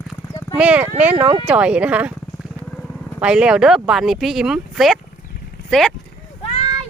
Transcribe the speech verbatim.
แม่แม่น้องจ่อยนะคะไปแล้วเด้อบ้านนี่พี่อิ๋มเซ็ตเซ็ต